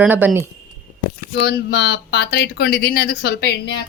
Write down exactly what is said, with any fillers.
ಬರೋಣ ಬನ್ನಿ. ಒಂದು ಪಾತ್ರೆ ಇಟ್ಕೊಂಡಿದ್ದೀನಿ, ಅದಕ್ಕೆ ಸ್ವಲ್ಪ ಎಣ್ಣೆ ಹಾಕಿ